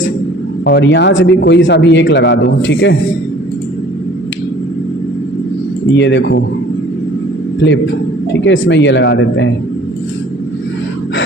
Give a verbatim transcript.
और यहाँ से भी कोई सा भी एक लगा दो, ठीक है। ये देखो फ्लिप, ठीक है, इसमें ये लगा देते हैं।